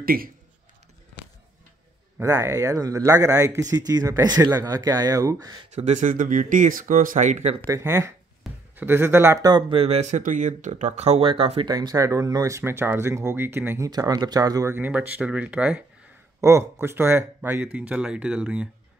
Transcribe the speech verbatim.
मज़ा आया यार, लग रहा है किसी चीज़ में पैसे लगा के आया हूँ। So this is the beauty. इसको साइड करते हैं। So this is the laptop. वैसे तो ये रखा हुआ है काफ़ी टाइम से, आई डोंट नो इसमें चार्जिंग होगी कि नहीं, चा, मतलब चार्ज होगा कि नहीं, बट स्टिल विल ट्राई। ओह कुछ तो है भाई, ये तीन चार लाइटें जल रही हैं।